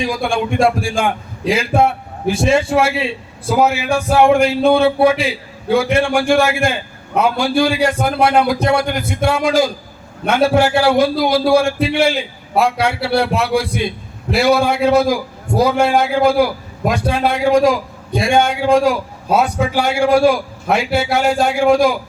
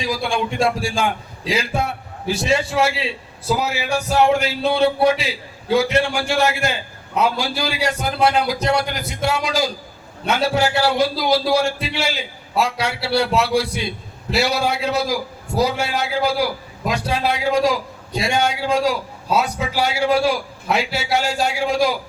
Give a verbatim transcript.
ಇವತ್ತು ನಾವು ಹುಟ್ಟಿದ ಹಬ್ಬದಿಂದ ಹೇಳ್ತಾ ವಿಶೇಷವಾಗಿ ಸುಮಾರು ಎರಡ್ ಸಾವಿರದ ಇನ್ನೂರು ಕೋಟಿ ಇವತ್ತೇನು ಮಂಜೂರಾಗಿದೆ. ಆ ಮಂಜೂರಿಗೆ ಸನ್ಮಾನ ಮುಖ್ಯಮಂತ್ರಿ ಸಿದ್ದರಾಮಯ್ಯ ನನ್ನ ಪ್ರಕಾರ ಒಂದು ಒಂದೂವರೆ ತಿಂಗಳಲ್ಲಿ ಆ ಕಾರ್ಯಕ್ರಮದಲ್ಲಿ ಭಾಗವಹಿಸಿ ಫ್ಲೇವರ್ ಆಗಿರ್ಬೋದು, ಫೋರ್ ಲೈನ್ ಆಗಿರ್ಬೋದು, ಬಸ್ ಸ್ಟ್ಯಾಂಡ್ ಆಗಿರ್ಬೋದು, ಕೆರೆ ಆಗಿರ್ಬೋದು, ಹಾಸ್ಪಿಟಲ್ ಆಗಿರ್ಬೋದು, ಐ ಟಿ ಐ ಕಾಲೇಜ್ ಆಗಿರ್ಬೋದು,